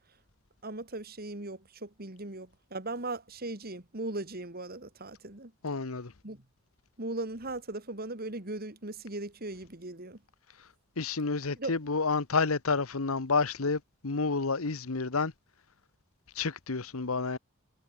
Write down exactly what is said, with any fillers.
Ama tabii şeyim yok. Çok bilgim yok. Ya ben ma şeyciyim. Muğlacıyım bu arada tatilde. Anladım. Bu Muğla'nın her tarafı bana böyle görülmesi gerekiyor gibi geliyor. İşin Yok. özeti bu Antalya tarafından başlayıp Muğla, İzmir'den çık diyorsun bana.